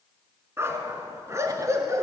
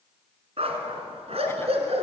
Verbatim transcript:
(no speech)